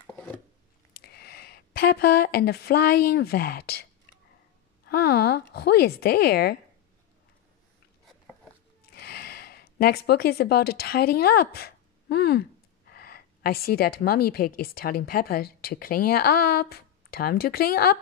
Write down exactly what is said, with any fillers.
Peppa and the Flying Vet. Ah, who is there? Next book is about tidying up. Hmm. I see that Mummy Pig is telling Peppa to clean it up. Time to clean up